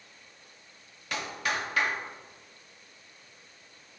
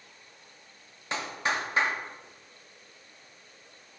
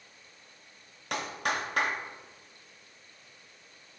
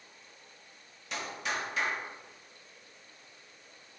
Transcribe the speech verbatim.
(no speech)